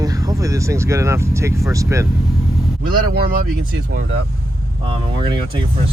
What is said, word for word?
Hopefully this thing's good enough to take it for a spin. We let it warm up. You can see it's warmed up. Um, and we're gonna go take it for a spin.